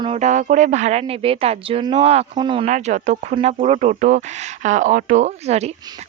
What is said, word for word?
পনেরো টাকা করে ভাড়া নেবে, তার জন্য এখন ওনার যতক্ষণ না পুরো টোটো অটো সরি